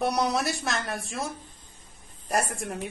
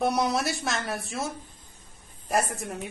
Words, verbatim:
با مامانش مهناز جون دستتون رو